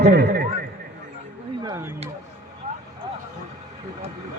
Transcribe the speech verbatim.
है।